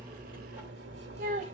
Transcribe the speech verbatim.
No.